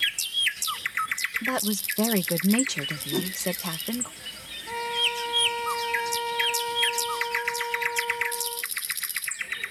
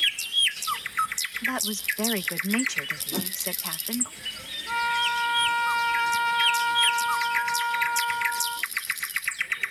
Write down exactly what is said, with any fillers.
That was very good-natured of you, said Catherine.